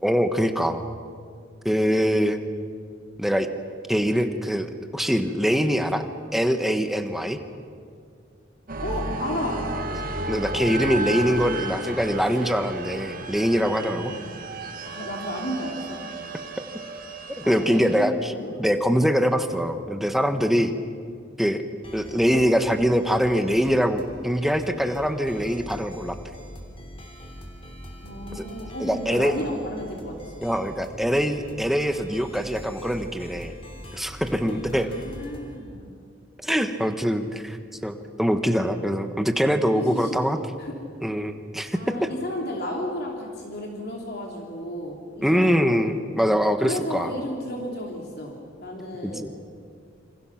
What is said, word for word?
어, 그니까. 그, 내가 이- 걔 이름, 그, 혹시 레인이 알아? L-A-N-Y? 어, 근데 나 걔 이름이 레인인 걸, 나 지금까지 란인 줄 알았는데, 레인이라고 하더라고. 어, 나도 라인 줄 알았어. 근데 웃긴 게 내가, 내 검색을 해봤어. 근데 사람들이, 그, 레인이가 자기네 발음이 레인이라고 공개할 때까지 사람들이 레인이 발음을 몰랐대. 그래서 어, 내가 어, 나 L A, 라인이라고 발음할 때 몰랐어. 어, 그러니까 LA, 엘에이에서 뉴욕까지 약간 뭐 그런 느낌이래. 그래서 그랬는데, 음, 아무튼, 그래서 너무 웃기잖아. 그래서, 아무튼 걔네도 오고 그렇다고 하더라. 음, 아, 이 사람들 라우브랑 같이 노래 불러서가지고 이 사람들 음, 맞아. 어, 그랬을 그래서 그 거야. 이름 들어본 적은 있어. 그치. 나는